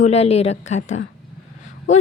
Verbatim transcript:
झोला ले रखा था।